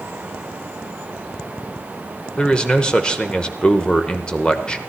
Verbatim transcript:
There is no such thing as over-intellectual.